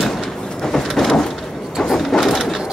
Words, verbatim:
(no speech)